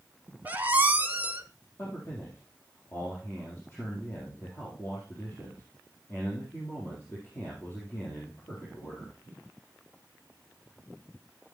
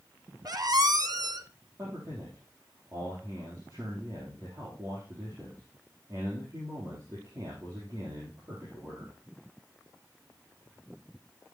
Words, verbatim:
Supper finished. All hands turned in to help wash the dishes, and in a few moments the camp was again in perfect order.